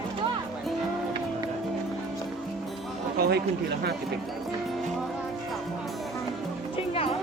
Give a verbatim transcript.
เขาให้ขึ้นทีละห้าสิบเอ็ด